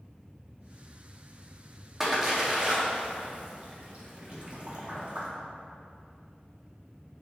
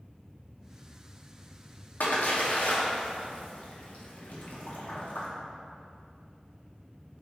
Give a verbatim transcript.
(no speech)